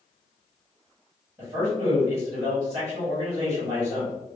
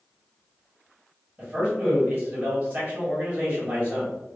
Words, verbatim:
The first move is to develop sectional organization by zone.